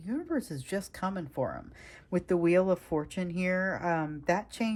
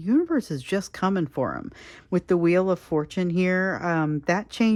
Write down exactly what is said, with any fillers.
The universe is just coming for him. With the Wheel of Fortune here, um, that change